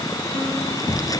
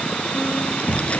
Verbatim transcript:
(no speech)